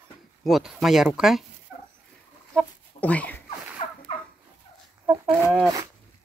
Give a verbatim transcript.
Вот моя рука. Ой.